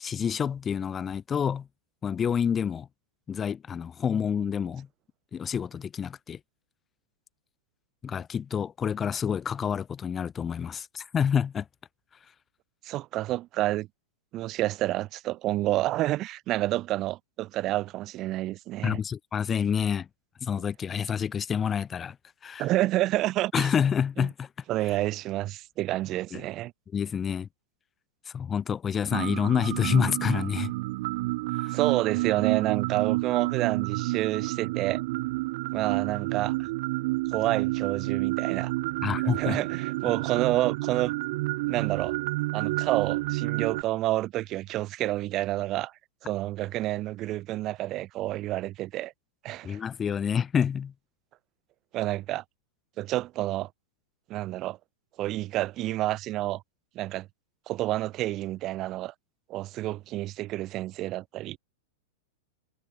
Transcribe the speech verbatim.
指示書っていうのがないと、病院でも在あの訪問でもお仕事できなくて、だからきっとこれからすごい関わることになると思います。そっかそっか。もしかしたら、ちょっと今後はなんかどっかの、どっかで会うかもしれないですかもね。しれませんね。その時は優しくしてもらえたらお願いしますって感じですね。いいですね。そう、本当お医者さんいろんな人いますからね。そうですよね。なんか僕も普段実習してて、まあなんか怖い教授みたいな。あ、もうこの、この、なんだろう、あの科を、診療科を回るときは気をつけろみたいなのが、その学年のグループの中でこう言われてて、いますよね。まあなんか、ちょっとの、なんだろう、こう言いか、言い回しの、なんか言葉の定義みたいなのをすごく気にしてくる先生だったり、